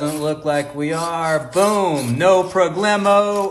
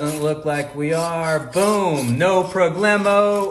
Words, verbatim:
Doesn't look like we are. Boom, no problemo.